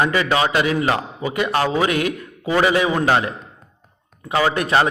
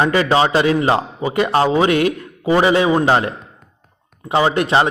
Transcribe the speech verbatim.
అంటే daughter in law. Okay, ఆ ఊరి కోడలై ఉండాలి. కాబట్టి చాలా